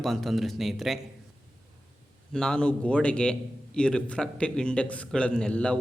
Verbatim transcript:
ಅಂತಂದರೆ ಸ್ನೇಹಿತರೆ, ನಾನು ಗೋಡೆಗೆ ಈ ರಿಫ್ರಾಕ್ಟಿವ್ ಇಂಡೆಕ್ಸ್ಗಳನ್ನೆಲ್ಲವೂ